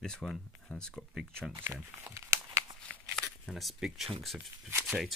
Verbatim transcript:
This one has got big chunks in, and that's big chunks of potato